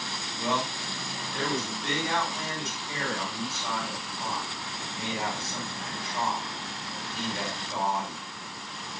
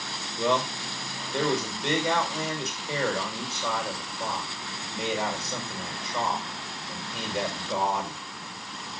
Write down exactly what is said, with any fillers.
Well, there was a big outlandish carrot on each side of a pot, made out of something like chalk and painted up gaudy.